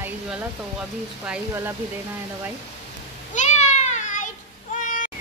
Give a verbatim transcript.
Ice वाला, तो अभी उसको आइस वाला भी देना है दवाई।